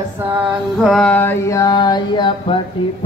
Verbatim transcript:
Sanghaya pati